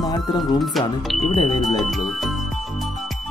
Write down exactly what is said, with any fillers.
നാല് തരം റൂംസാണ് ഇവിടെ അവൈലബിൾ ആയിട്ടുള്ളത്.